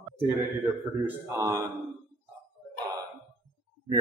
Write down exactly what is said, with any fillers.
data either produced on